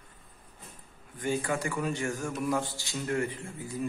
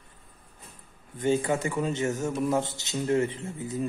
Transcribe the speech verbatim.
V K Teko'nun cihazı. Bunlar Çin'de üretiliyor bildiğiniz